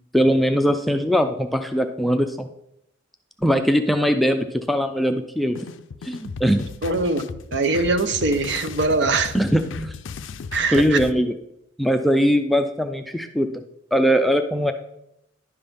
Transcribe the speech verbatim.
Pelo menos assim eu digo, ah, vou compartilhar com o Anderson. Vai que ele tem uma ideia do que falar melhor do que eu. Hum, aí eu já não sei. Bora lá. Pois é, amigo. Mas aí, basicamente, escuta. Olha, olha como é.